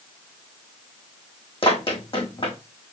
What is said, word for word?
(no speech)